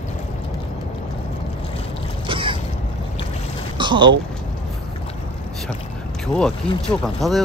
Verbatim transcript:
顔。いや、今日は緊張感漂って